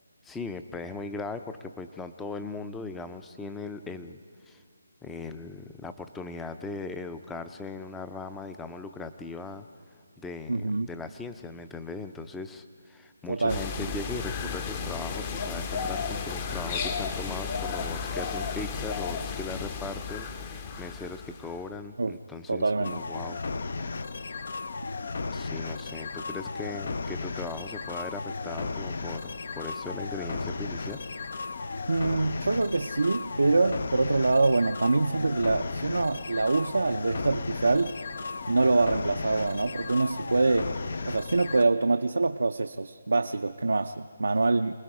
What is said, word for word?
Sí, me parece muy grave porque pues no todo el mundo, digamos, tiene el, el- el- la oportunidad de educarse en una rama, digamos, lucrativa de, Ujú. de las ciencias, ¿me entendés? Entonces, mucha Total. gente llega y recurre a esos trabajos y se va a encontrar con que esos trabajos ya están tomados por robots que hacen pizza, robots que la reparten, meseros que cobran. Mm, Entonces es como, Totalmente. wow, sí, no sé, ¿tú crees que, que tu trabajo se puede ver afectado como por, por esto de la inteligencia artificial? Mm, yo creo que sí, pero por otro lado, bueno, también siento que la, si uno la usa, la inteligencia artificial, no lo va a reemplazar, bueno, ¿no? Porque uno se puede, o sea, si uno puede automatizar los procesos básicos que uno hace, manual,